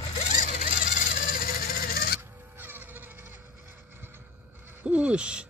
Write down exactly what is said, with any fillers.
Push.